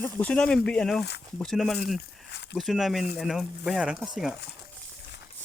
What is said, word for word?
Gusto namin ano, gusto naman gusto namin ano bayaran kasi nga